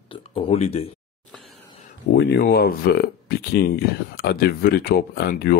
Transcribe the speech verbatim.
holiday. When you have uh, picking at the very top and you